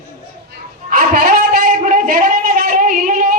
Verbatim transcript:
ఆ తర్వాత ఇప్పుడు జగనన్న గారు ఇల్లులు